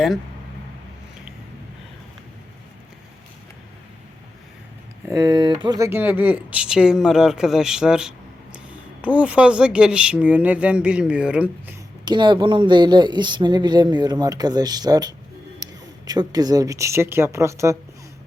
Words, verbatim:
Ee, burada yine bir çiçeğim var arkadaşlar. Bu fazla gelişmiyor. Neden bilmiyorum. Yine bunun da ile ismini bilemiyorum arkadaşlar. Çok güzel bir çiçek. Yaprakta